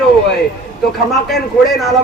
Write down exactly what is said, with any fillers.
હોય તો ખમાકેન ખોડે નાલા